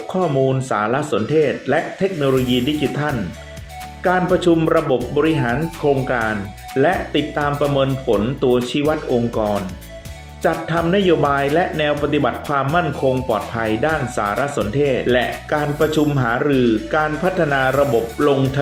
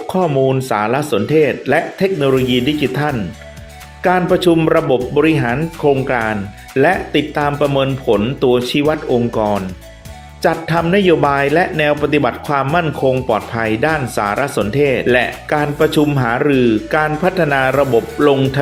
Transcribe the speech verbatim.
ข้อมูลสารสนเทศและเทคโนโลยีดิจิทัลการประชุมระบบบริหารโครงการและติดตามประเมินผลตัวชี้วัดองค์กรจัดทำนโยบายและแนวปฏิบัติความมั่นคงปลอดภัยด้านสารสนเทศและการประชุมหารือการพัฒนาระบบลง